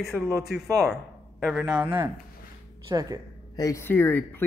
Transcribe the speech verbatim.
Takes it a little too far every now and then. Check it. Hey Siri, please.